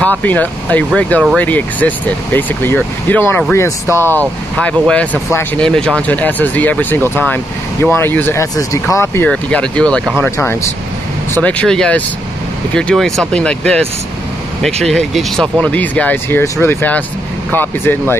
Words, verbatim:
copying a, a rig that already existed. Basically, you're you don't want to reinstall HiveOS and flash an image onto an S S D every single time. You want to use an S S D copier if you got to do it like a hundred times. So make sure you guys, if you're doing something like this, make sure you get yourself one of these guys here. It's really fast, copies it in like